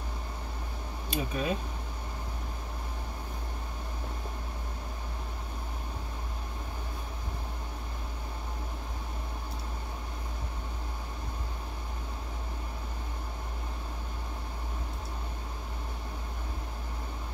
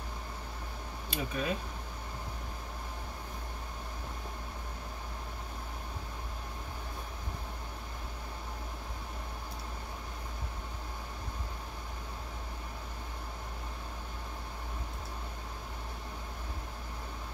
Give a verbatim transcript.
Okay.